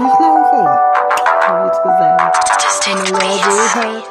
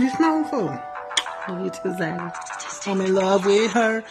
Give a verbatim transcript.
He's known for. Havia-te casar. Quando eu odeio her.